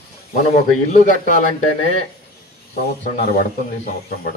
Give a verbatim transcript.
మనం ఒక ఇల్లు కట్టాలంటేనే సంవత్సరంన్నర పడుతుంది, సంవత్సరం పడుతుంది.